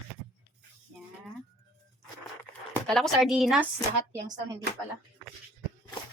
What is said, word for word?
Yan. Kala ko sardinas lahat, yung star hindi pala.